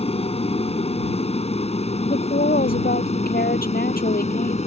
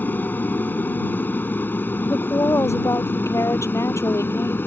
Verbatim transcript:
The quarrels about the carriage naturally came.